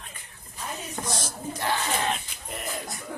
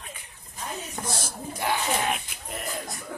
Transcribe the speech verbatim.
That is